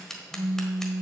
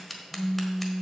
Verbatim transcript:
(no speech)